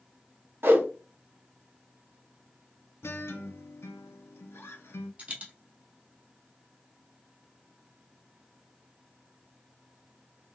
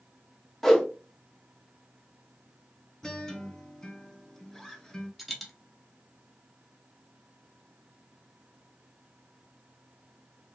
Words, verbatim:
(no speech)